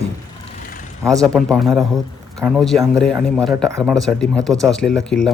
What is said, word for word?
आज आपण पाहणार आहोत कान्होजी आंग्रे आणि मराठा आरमारासाठी महत्त्वाचा असलेला किल्ला